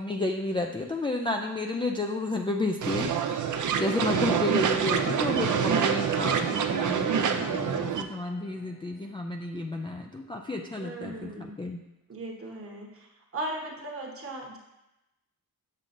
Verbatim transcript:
Mummy गई हुई रहती है तो मेरी नानी मेरे लिए ज़रूर घर पे भेजती है। जैसे मैं घर पे गई हुई तो सामान भेज देती है कि हाँ मैंने ये बनाया है, तो काफ़ी अच्छा लगता है फिर खा के। हुँ, ये तो है। और मतलब अच्छा